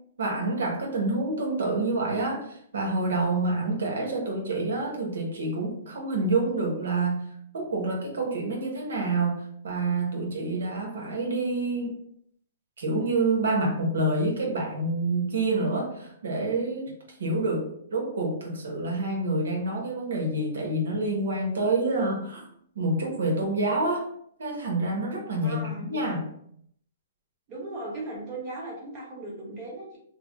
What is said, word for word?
Và ảnh gặp cái tình huống tương tự như vậy á, và hồi đầu mà ảnh kể cho tụi chị á, thì tụi chị cũng không hình dung được là rốt cuộc là cái câu chuyện nó như thế nào, và tụi chị đã phải đi, kiểu như, ba mặt một lời với cái bạn kia nữa để hiểu được rốt cuộc thực sự là hai người đang nói cái vấn đề gì, tại vì nó liên quan tới, ơ, một chút về tôn giáo á, cái thành ra nó rất là nhạy cảm À, nha. đúng rồi, cái phần tôn giáo là chúng ta không được đụng đến á chị.